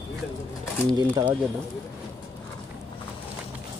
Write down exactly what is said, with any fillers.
దీని తర్వాత చేద్దాం.